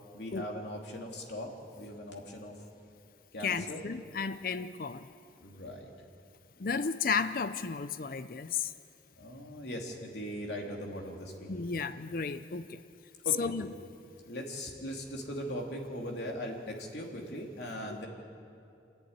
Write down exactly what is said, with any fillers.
We have an option of stop. We have an option of cancel. Cancel and end call. Right. There is a chat option also, I guess. Uh, yes, at the right of the bottom of the screen. Yeah, great. Okay. Okay. So, Let's let's discuss the topic over there. I'll text you quickly, and then